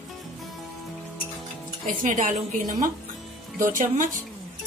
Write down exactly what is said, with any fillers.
इसमें डालूंगी नमक दो चम्मच